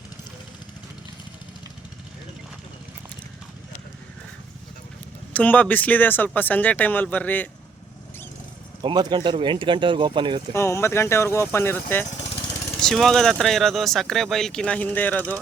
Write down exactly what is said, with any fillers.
ತುಂಬ ಬಿಸಿಲಿದೆ, ಸ್ವಲ್ಪ ಸಂಜೆ ಟೈಮಲ್ಲಿ ಬರ್ರಿ. ಒಂಬತ್ತು ಗಂಟೆವರೆಗೂ ಎಂಟು ಗಂಟೆವರೆಗೂ ಓಪನ್ ಇರುತ್ತೆ. ಹ್ಞೂ ಒಂಬತ್ತು ಗಂಟೆವರೆಗೂ ಓಪನ್ ಇರುತ್ತೆ. ಶಿವಮೊಗ್ಗದ ಹತ್ರ ಇರೋದು, ಸಕ್ಕರೆ ಬೈಲ್ಕಿನ ಹಿಂದೆ ಇರೋದು.